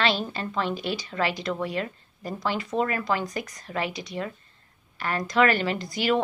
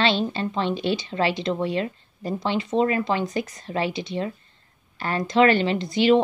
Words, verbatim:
nine and zero point eight, write it over here. Then zero point four and zero point six, write it here. And third element zero